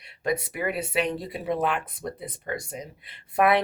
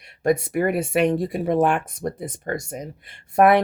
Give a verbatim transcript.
But Spirit is saying you can relax with this person. Find